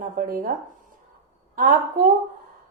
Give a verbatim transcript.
पड़ेगा आपको।